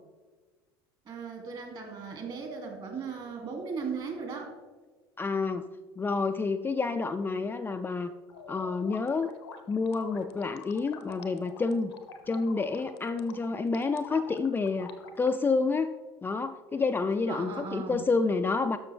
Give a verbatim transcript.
À, tôi đang tầm, à em bé tôi tầm khoảng, a, bốn đến năm tháng rồi đó. À, rồi thì cái giai đoạn này á, là bà ờ, nhớ mua một lạng yến bà về bà chưng chưng để ăn cho em bé nó phát triển về cơ xương á. Đó, cái giai đoạn là giai Ờ, đoạn ờ, phát triển cơ ờ. xương này đó bà.